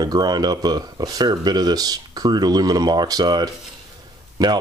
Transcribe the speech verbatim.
Grind up a, a fair bit of this crude aluminum oxide. Now